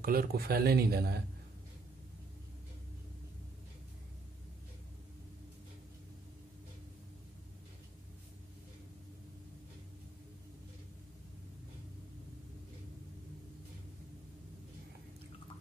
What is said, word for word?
Colour को फैलने नहीं देना है।